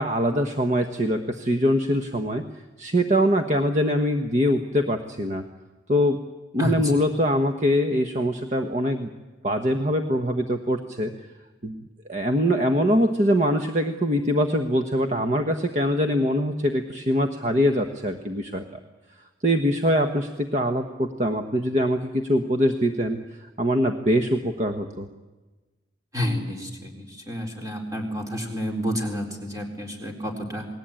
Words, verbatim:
আলাদা সময় ছিল, একটা সৃজনশীল সময়, সেটাও না কেন জানি আমি দিয়ে উঠতে পারছি না। তো মানে আচ্ছা। মূলত আমাকে এই সমস্যাটা অনেক বাজেভাবে প্রভাবিত করছে। এমন এমনও হচ্ছে যে মানুষ এটাকে খুব ইতিবাচক বলছে, বাট আমার কাছে কেন জানি মনে হচ্ছে এটা একটু সীমা ছাড়িয়ে যাচ্ছে আরকি বিষয়টা। তো এই বিষয়ে আপনার সাথে একটু আলাপ করতাম। আপনি যদি আমাকে কিছু উপদেশ দিতেন, আমার না বেশ উপকার হতো। হ্যাঁ, নিশ্চয়ই, নিশ্চয়ই। আসলে আপনার কথা শুনে বোঝা যাচ্ছে যে আপনি আসলে কতটা